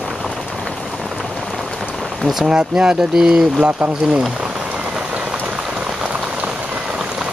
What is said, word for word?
Ini sengatnya ada di belakang sini.